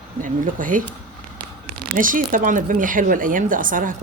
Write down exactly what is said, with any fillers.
نعمل لكم اهي ماشي. طبعا الباميه حلوه الايام دي، اسعارها